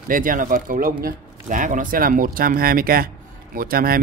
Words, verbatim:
Lên cho em là vợt cầu lông nhá. Giá của nó sẽ là một trăm hai mươi k. một trăm hai mươi